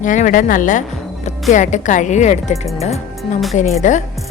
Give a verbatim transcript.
ഞാനിവിടെ നല്ല വൃത്തിയായിട്ട് കഴുകി എടുത്തിട്ടുണ്ട്. നമുക്കിനി ഇത്